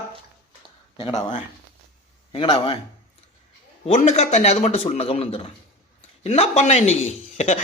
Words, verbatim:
எங்கடாவன் எங்கடாவன் ஒன்றுக்கா தண்ணி அது மட்டும் சொல்லு, நான் கவனம் தர்றேன். என்ன பண்ண இன்னைக்கு?